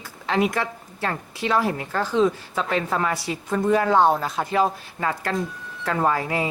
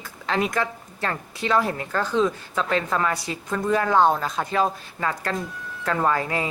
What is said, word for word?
อันนี้ก็อย่างที่เราเห็นนี่ก็คือจะเป็นสมาชิกเพื่อนๆเรานะคะที่เรานัดกันกันไว้ใน